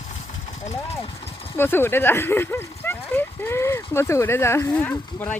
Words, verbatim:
ไปเลยบ่สูดได้จ้ะบ่สูดได้จ้ะบ่ได้